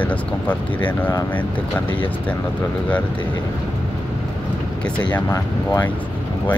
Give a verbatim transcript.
Las compartiré nuevamente cuando ya esté en otro lugar de que se llama Guay.